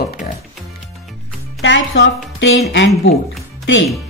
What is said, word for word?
Types of train and boat. Train.